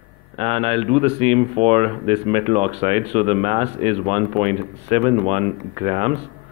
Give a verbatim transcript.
And I'll do the same for this metal oxide. So the mass is one point seven one grams.